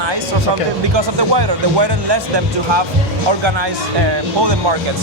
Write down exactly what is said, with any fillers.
Or something okay. Because of the weather, the weather lets them to have organized uh, pollen markets.